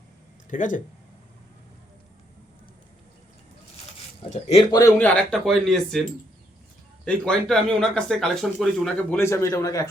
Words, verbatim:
ঠিক আছে। আচ্ছা, এরপরে উনি আর একটা কয়েন নিয়ে এসছেন। এই কয়েনটা আমি ওনার কাছ থেকে কালেকশন করেছি, ওনাকে বলেছি আমি এটা ওনাকে